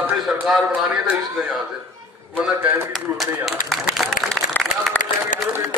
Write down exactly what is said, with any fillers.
अपनी सरकार बनानी है तो इसने यहाँ से, वरना कहने की जरूरत नहीं। यहाँ